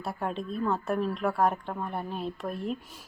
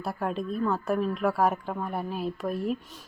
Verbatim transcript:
అంతా కడిగి మొత్తం ఇంట్లో కార్యక్రమాలన్నీ అయిపోయి